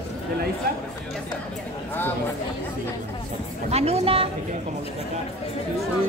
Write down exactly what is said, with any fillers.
¿De la isla? Ah, bueno. Sí. Manuna. Se quieren como sacar. Sí,